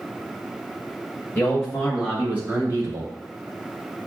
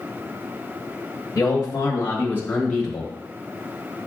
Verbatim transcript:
The old farm lobby was unbeatable.